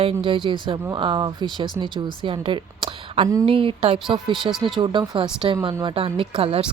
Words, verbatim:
Enjoy చేసాము ఆ ఫిషెస్ని చూసి. అంటే అన్ని టైప్స్ ఆఫ్ ఫిషెస్ని చూడడం ఫస్ట్ టైం అనమాట. అన్ని కలర్స్